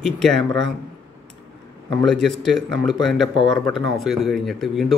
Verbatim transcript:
ഈ ക്യാമറ നമ്മൾ ജസ്റ്റ് നമ്മളിപ്പോൾ അതിൻ്റെ പവർ ബട്ടൺ ഓഫ് ചെയ്ത് കഴിഞ്ഞിട്ട് വീണ്ടും